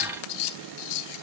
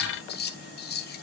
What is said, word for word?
(no speech)